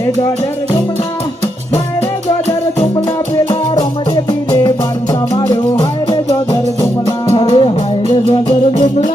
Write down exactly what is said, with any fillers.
જોદર જુમલા હાય રે જોદર જુમલા પેલા રમડે પીરે મારું સમાર્યો હાય રે જોદર જુમલા હાય રે જોદર જુમલા